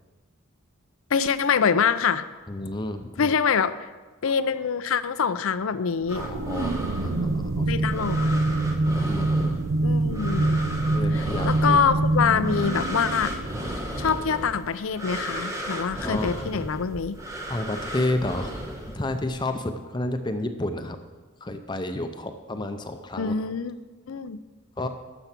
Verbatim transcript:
ไปเชียงใหม่บ่อยมากค่ะอืไปมเชียงใหม่แบบปีหนึ่งครั้งสองครั้งแบบนี้อ๋อโอไปเคตลอดอืมเอออยากไปแล้วก็คุณวามีแบบว่าชอบเที่ยวต่างประเทศไหมคะแบบว่าเคอ๋อยไปที่ไหนมาบ้างไหมต่างประเทศเหรอถ้าที่ชอบสุดก็น่าจะเป็นญี่ปุ่นนะครับเคยไปอยู่ของประมาณสองครั้อืงมอืมก็